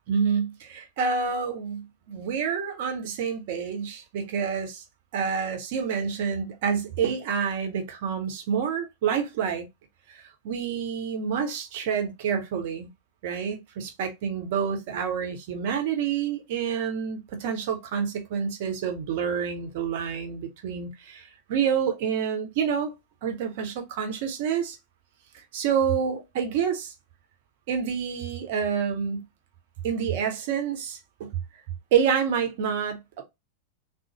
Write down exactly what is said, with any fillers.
Mhm. Uh, we're on the same page because, as you mentioned, as A I becomes more lifelike, we must tread carefully, right? Respecting both our humanity and potential consequences of blurring the line between real and, you know, artificial consciousness. So I guess in the um, in the essence, A I might not